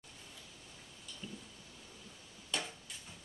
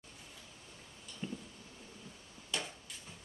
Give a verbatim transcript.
(no speech)